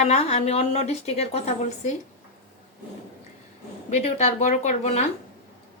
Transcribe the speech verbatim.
না, আমি অন্য ডিস্ট্রিক্টের কথা বলছি। ভিডিওটা আর বড় করব না।